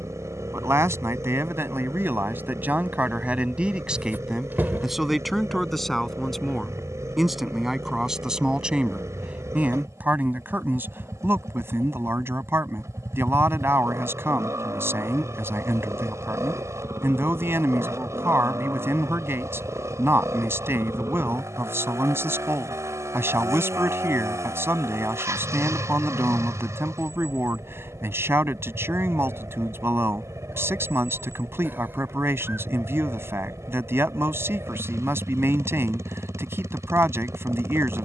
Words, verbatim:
But last night they evidently realized that John Carter had indeed escaped them, and so they turned toward the south once more. Instantly I crossed the small chamber, and, parting the curtains, looked within the larger apartment. The allotted hour has come, he was saying as I entered the apartment, and though the enemies of Okar be within her gates, naught may stay the will of Silence's hold. I shall whisper it here, but someday I shall stand upon the dome of the Temple of Reward and shout it to cheering multitudes below. Six months to complete our preparations in view of the fact that the utmost secrecy must be maintained to keep the project from the ears of